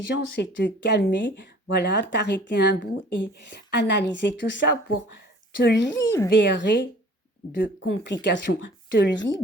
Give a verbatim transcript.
c'est te calmer, voilà, t'arrêter un bout et analyser tout ça pour te libérer de complications, te libérer